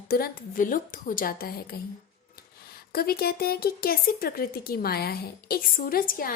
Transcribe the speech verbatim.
तुरंत विलुप्त हो जाता है कहीं। कवि कहते हैं कि कैसी प्रकृति की माया है, एक सूरज के